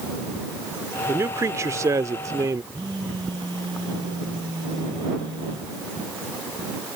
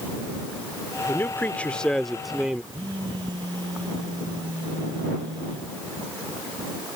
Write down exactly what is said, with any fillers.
The new creature says its name